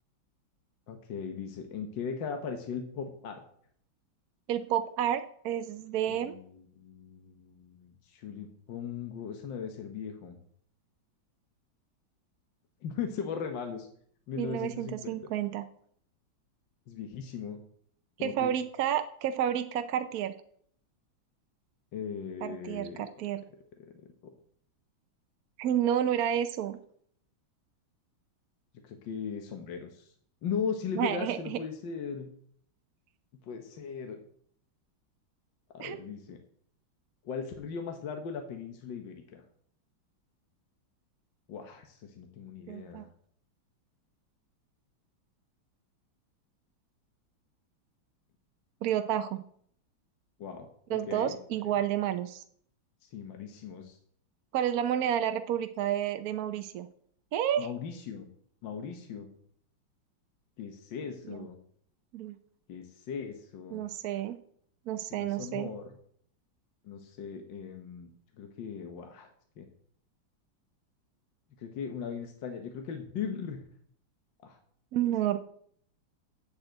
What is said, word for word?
Ok, dice, ¿en qué década apareció el pop art? El pop art es de Mm, Churipongo, eso no debe ser viejo. Somos re malos. mil novecientos cincuenta. mil novecientos cincuenta. Es viejísimo. ¿Qué Ok. fabrica, qué fabrica Cartier? Cartier, Eh, Cartier. Ay, no, no era eso. yo creo que sombreros. No, si le pegaste, no puede ser. No puede ser. A ver, dice. ¿Cuál es el río más largo de la península ibérica? Guau, eso sí no tengo ni idea. Río Tajo. Wow, Los ok. dos igual de malos. Sí, malísimos. ¿Cuál es la moneda de la República de, de Mauricio? ¿Eh? Mauricio, Mauricio, ¿qué es Bien, eso? bien. ¿Qué es No eso? sé, no sé, ¿Tienes no sé. honor? No sé, em, yo creo que, guau, es que, yo creo que una bien extraña, yo creo que el birr. Ah, No,